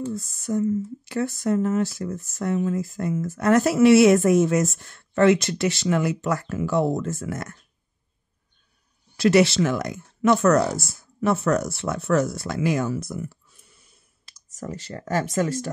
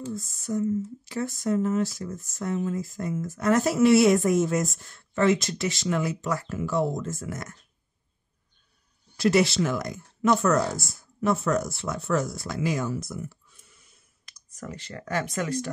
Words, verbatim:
It's, um, goes so nicely with so many things. And I think New Year's Eve is very traditionally black and gold, isn't it? Traditionally. Not for us. Not for us. Like, for us, it's like neons and silly shit. Um, silly stuff.